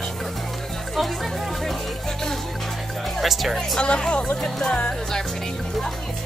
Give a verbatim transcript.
Oh, these are kind of pretty. Rest turns. I love how, look at the... Those are pretty.